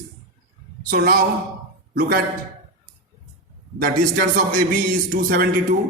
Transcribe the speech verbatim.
So now look at the distance of A B is two hundred seventy-two.